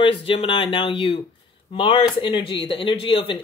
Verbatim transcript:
Taurus, Gemini, now you. Mars energy, the energy of an